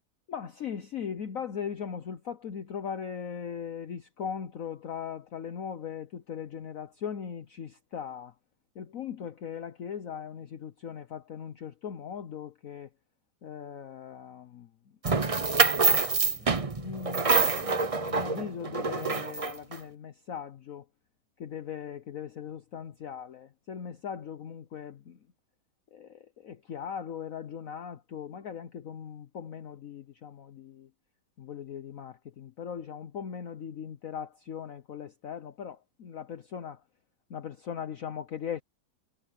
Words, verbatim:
Ma sì, sì, di base diciamo sul fatto di trovare riscontro tra, tra le nuove e tutte le generazioni ci sta. Il punto è che la Chiesa è un'istituzione fatta in un certo modo che ehm, a mio avviso deve, alla fine il messaggio che deve, che deve essere sostanziale. Se il messaggio comunque eh, è chiaro, è ragionato, magari anche con un po' meno di, diciamo, di, non voglio dire di marketing, però diciamo un po' meno di, di interazione con l'esterno, però la persona, una persona diciamo che riesce